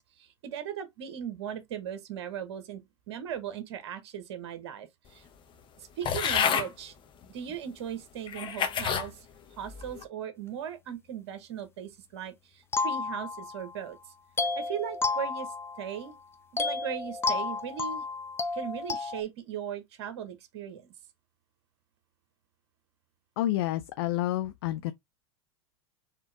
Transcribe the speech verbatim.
It ended up being one of the most memorable, in, memorable interactions in my life. Speaking of which, do you enjoy staying in hotels, hostels, or more unconventional places like tree houses or boats? I feel like where you stay, I feel like where you stay really can really shape your travel experience. Oh yes, I love unco-